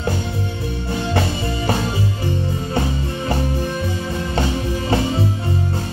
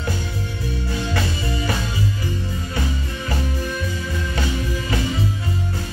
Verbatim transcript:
(no speech)